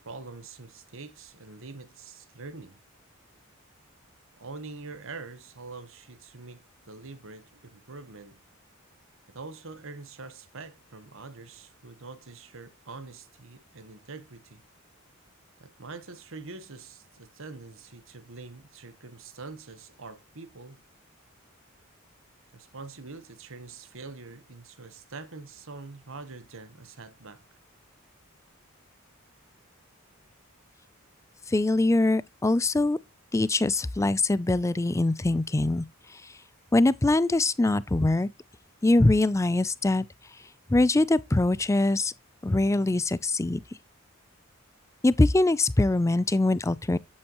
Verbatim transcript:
prolongs mistakes and limits learning. Owning your errors allows you to make deliberate improvement. It also earns respect from others who notice your honesty and integrity. That mindset reduces the tendency to blame circumstances or people. Responsibility turns failure into a stepping stone rather than a setback. Failure also teaches flexibility in thinking. When a plan does not work, you realize that rigid approaches rarely succeed. You begin experimenting with alternatives